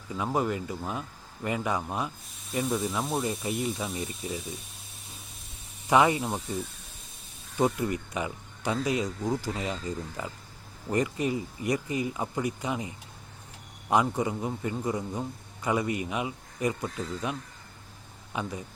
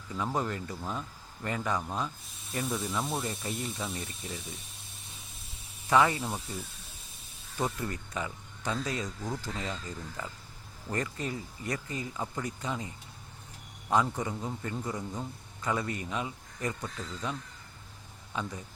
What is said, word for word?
நம்ப வேண்டுமா வேண்டாமா என்பது நம்முடைய கையில் தான் இருக்கிறது. தாய் நமக்கு தோற்றுவித்தாள், தந்தை அது உறுதுணையாக இருந்தாள். இயற்கையில் இயற்கையில் அப்படித்தானே. ஆண் குரங்கும் பெண் குரங்கும் கலவியினால் ஏற்பட்டது தான் அந்த